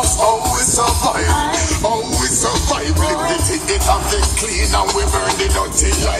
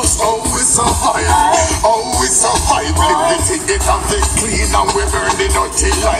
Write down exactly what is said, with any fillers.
Oh, it's a vibe. Oh, it's a vibe. Lick the thing, it have it clean and we burn the dirty light.